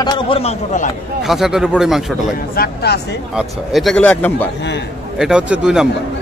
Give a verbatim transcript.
খাঁচাটার উপরে মাংসটা লাগে, খাঁচাটার উপরে মাংসটা লাগে, জাতটা আছে। আচ্ছা, এটা গেল এক নাম্বার। হ্যাঁ, এটা হচ্ছে দুই নাম্বার।